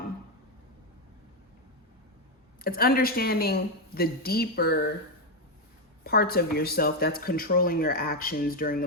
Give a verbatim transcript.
It's understanding the deeper parts of yourself that's controlling your actions during the